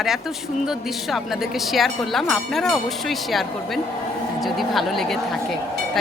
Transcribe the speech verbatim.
আর এত সুন্দর দৃশ্য আপনাদেরকে শেয়ার করলাম, আপনারা অবশ্যই শেয়ার করবেন যদি ভালো লেগে থাকে।